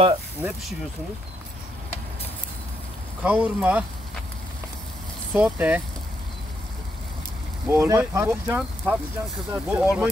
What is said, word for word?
Ne pişiriyorsunuz? Kavurma, sote, bu olma, patlıcan, patlıcan kızartıyoruz. Bu olma